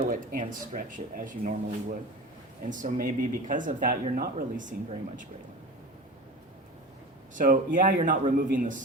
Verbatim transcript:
it and stretch it as you normally would. And so maybe because of that, you're not releasing very much ghrelin. So yeah, you're not removing the